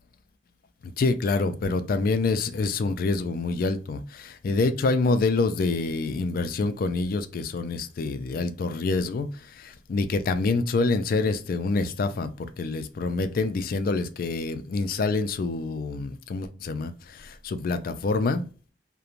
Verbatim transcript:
Sí, claro, pero también es, es un riesgo muy alto. Y de hecho hay modelos de inversión con ellos que son este de alto riesgo y que también suelen ser este una estafa porque les prometen diciéndoles que instalen su, ¿cómo se llama? Su plataforma